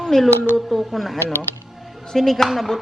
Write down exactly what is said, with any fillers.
Niluluto ko na ano, sinigang na buto.